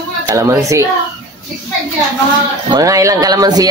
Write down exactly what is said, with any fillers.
Kalamansi. Mga ilang kalamansi